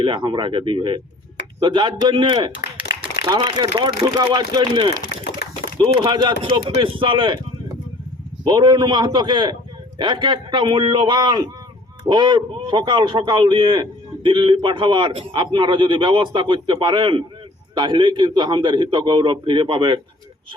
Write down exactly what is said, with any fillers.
আমরাকে দিবে। তো যার জন্যে তাহাকে ডর ঢুকাবার জন্যে দু হাজার চব্বিশ সালে বরুণ মাহাতোকে এক একটা মূল্যবান ভোট সকাল সকাল দিয়ে দিল্লি পাঠাবার আপনারা যদি ব্যবস্থা করতে পারেন তাহলেই কিন্তু আমাদের হিত গৌরব ফিরে পাবে।